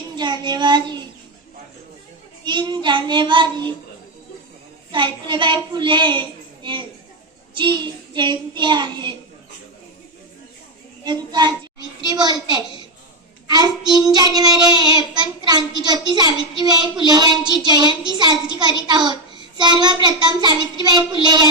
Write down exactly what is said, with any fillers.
तीन जानेवारी तीन जानेवारी सावित्रीबाई फुले ची जयंती आहे. सावित्री बोलते. आज तीन जानेवारी आहे, पण क्रांतीज्योती सावित्रीबाई फुले यांची जयंती साजरी करीत आहोत. सर्वप्रथम सावित्रीबाई फुले